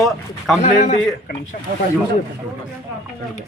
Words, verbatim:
complaint